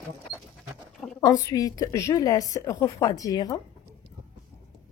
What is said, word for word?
Ensuite, je laisse refroidir.